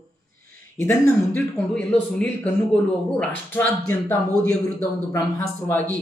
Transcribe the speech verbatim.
ಇದನ್ನು ಮುಂದಿಟ್ಟುಕೊಂಡು ಎಲ್ಲೋ ಸುನೀಲ್ ಕನ್ನುಗೋಲು ಅವರು ರಾಷ್ಟ್ರಾದ್ಯಂತ ಮೋದಿಯ ವಿರುದ್ಧ ಒಂದು ಬ್ರಹ್ಮಾಸ್ತ್ರವಾಗಿ